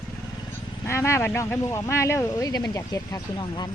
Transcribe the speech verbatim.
มามาบัดน้องไข่มุกออกมาแล้วเอ้ยเดี๋ยวมันอยากเจ็ดค่ะพี่น้องร้าน